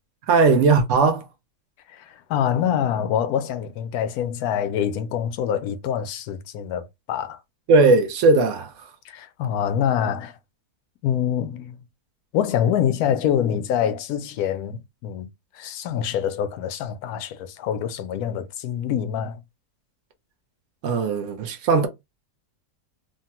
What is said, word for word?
嗨，你好。啊，那我我想你应该现在也已经工作了一段时间了吧？对，是的。啊，那嗯，我想问一下，就你在之前嗯上学的时候，可能上大学的时候，有什么样的经历吗？嗯，上大